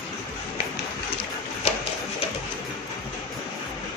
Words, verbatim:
(no speech)